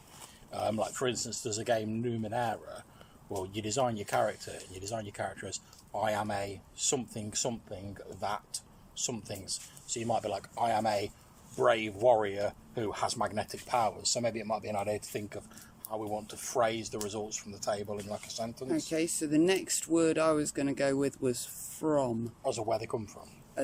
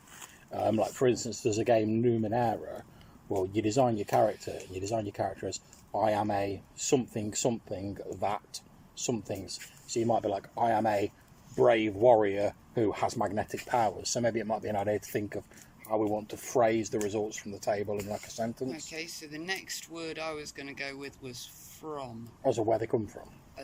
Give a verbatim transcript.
Um, like for instance, there's a game Numenera. Well, you design your character. You design your character as I am a something something that somethings. So you might be like, I am a brave warrior who has magnetic powers. So maybe it might be an idea to think of how we want to phrase the results from the table in like a sentence. Okay, so the next word I was going to go with was from. As a where they come from.